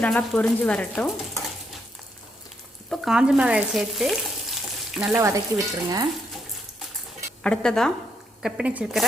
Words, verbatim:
நல்லா பொரிஞ்சு வரட்டும். இப்போ காஞ்ச மிளகாயை சேர்த்து நல்லா வதக்கி விட்டுருங்க. அடுத்ததாக கட் பண்ணி வச்சிருக்கிற